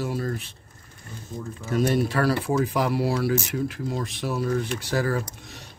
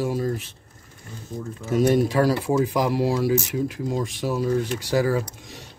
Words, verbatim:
cylinders, and then turn it forty-five more and do two two more cylinders, et cetera.